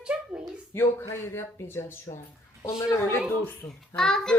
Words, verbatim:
Yapacak mıyız? Yok hayır yapmayacağız şu an. Onları şu öyle dursun. Ha,